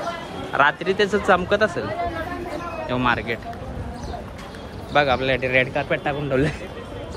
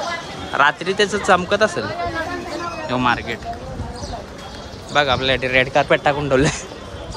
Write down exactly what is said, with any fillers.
रात्री त्याचं चमकत असेल हे मार्केट. बघ आपल्यासाठी रेड कार्पेट टाकून ठेवलं.